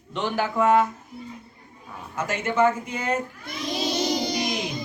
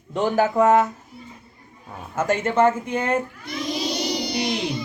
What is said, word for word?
दोन दाखवा. आता इथे पहा किती आहेत? तीन.